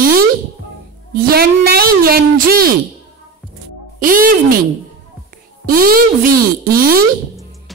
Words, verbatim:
N I N G evening. E V E